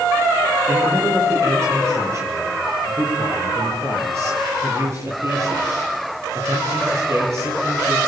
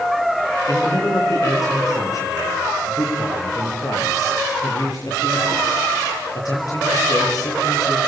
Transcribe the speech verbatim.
In the middle of the eighteenth century, Bucquoy in France produced a thesis attempting to state sequences